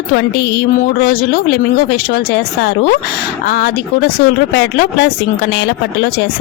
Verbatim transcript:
Twenty ఈ మూడు రోజులు ఫ్లెమింగో ఫెస్టివల్ చేస్తారు. అది కూడా సూళ్ళూరుపేటలో ప్లస్ ఇంకా నేలపట్టులో చేస్తారు.